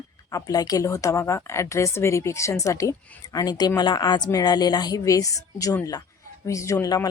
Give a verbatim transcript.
apply केलं होतं बघा ॲड्रेस व्हेरिफिकेशनसाठी, आणि ते मला आज मिळालेलं आहे वीस जूनला वीस जूनला मला